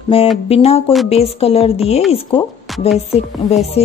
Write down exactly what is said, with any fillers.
मैं बिना कोई बेस कलर दिए इसको वैसे वैसे